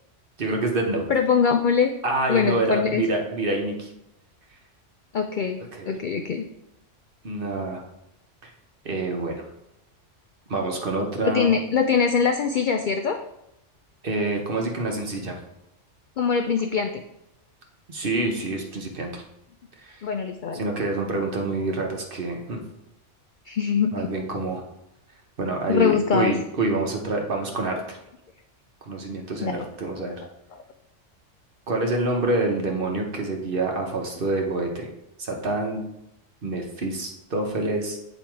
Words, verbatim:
Yo creo que es Death Note. Pero pongámosle, Ay, no, bueno, era ponle ese. Mira, Mira y Nikki. Ok, Ok. ok, ok. No. Eh, bueno, vamos con Lo tiene, otra. lo tienes en la sencilla, ¿cierto? Eh, ¿cómo así que una sencilla? Como el principiante. Sí, sí, es principiante. Bueno, listo, Sino dale. que son preguntas muy raras que, mm, más bien como, bueno, ahí, Rebuscadas. uy, uy, vamos otra, vamos con arte. Conocimientos en Dale. arte, vamos a ver. ¿Cuál es el nombre del demonio que seguía a Fausto de Goethe? Satán, Mefistófeles,